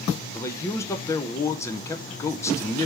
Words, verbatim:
So they used up their woods and kept goats to